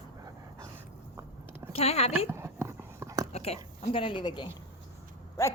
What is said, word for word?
Can I have it? Okay, I'm gonna leave again.